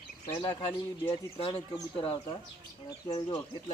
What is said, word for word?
પહેલાં ખાલી બે થી ત્રણ જ કબૂતર આવતા, અને અત્યારે જો કેટલા